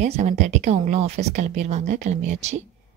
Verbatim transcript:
Seven தேர்ட்டிக்கு அவங்களும் office கிளம்பிடுவாங்க. கிளம்பியாச்சு.